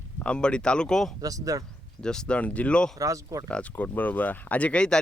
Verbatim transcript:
આંબાડી તાલુકો જસદણ, જસદણ જિલ્લો રાજકોટ, રાજકોટ. બરોબર. આજે કઈ તારીખ?